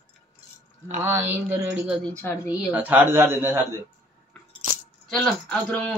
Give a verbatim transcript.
हां इंदर रेडी कर दी छाड़ दे ये छाड़ दे छाड़ दे छाड़ दे चलो आओ थोड़ा